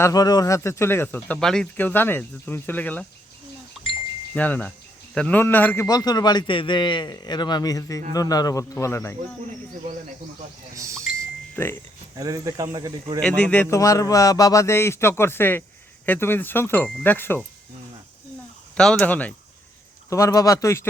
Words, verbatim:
তারপরে ওর সাথে চলে গেছো। তা বাড়ির কেউ জানে যে তুমি চলে গেলা? জানে না। তা নুন নাহার কি বলছো না বাড়িতে যে এরকম আমি হেছি? নুন নাহারও বলতে বলে নাই। এদিক দিয়ে তোমার বাবা যে স্টক করছে এ তুমি শুনছো দেখছো? তাও দেখো নাই। তোমার বাবা তো